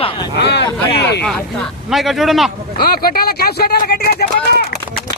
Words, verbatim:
కొట్టాల క్లాస్ కొట్టాల గట్టిగా చెప్పండి.